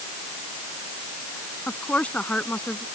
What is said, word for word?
Of course the heart must have